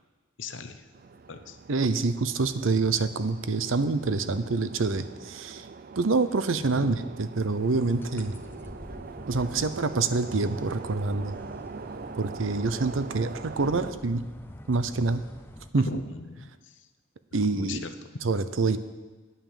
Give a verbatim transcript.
y sale, ¿sabes? Ey, sí, justo eso te digo, o sea, como que está muy interesante el hecho de, pues no profesionalmente, pero obviamente, pues aunque sea para pasar el tiempo recordando, porque yo siento que recordar es vivir, más que nada. Muy Y cierto. sobre todo,